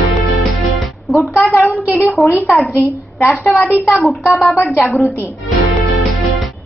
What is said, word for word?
गुटखा जाळून केली होळी साजरी, राष्ट्रवादीचा गुटखाबाबत जागृती।